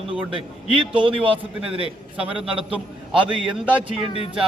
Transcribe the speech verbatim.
കൊണ്ട് ഈ തോന്നിവാസത്തിനെതിരെ സമരം നടത്തും. അത് എന്താ ചെയ്യേണ്ടി